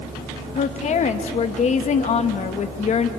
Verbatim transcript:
Her parents were gazing on her with yearning.